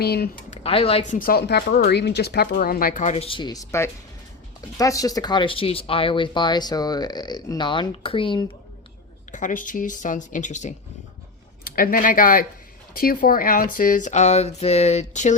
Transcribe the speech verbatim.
I mean, I like some salt and pepper, or even just pepper on my cottage cheese, but that's just the cottage cheese I always buy, so non-cream cottage cheese sounds interesting. And then I got two four ounces of the chili